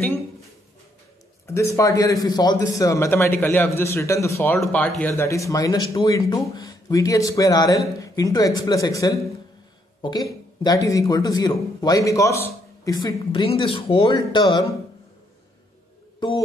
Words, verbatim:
think this part here, if we solve this uh, mathematically, I have just written the solved part here, that is minus two into V T H square R L into X plus X L. Okay, that is equal to zero. Why? Because if we bring this whole term to